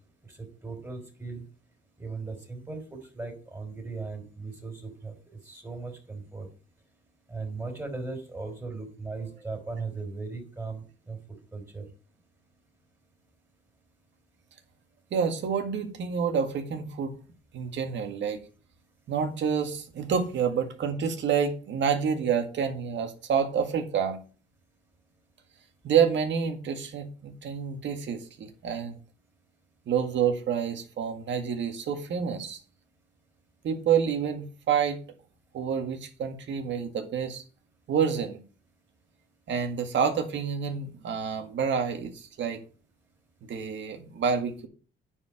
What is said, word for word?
It's a total skill. Even the simple foods like ongiri and miso soup have is so much comfort. And matcha desserts also look nice. Japan has a very calm uh, food culture. Yeah, so what do you think about African food in general? Like, not just Ethiopia, but countries like Nigeria, Kenya, South Africa. There are many interesting interesting dishes, and loaves of rice from Nigeria is so famous. People even fight over which country makes the best version. And the South African uh, bara is like the barbecue